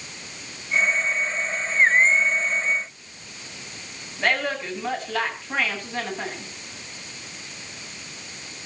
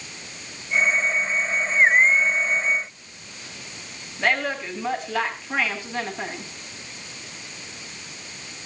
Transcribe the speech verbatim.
They look as much like tramps as anything.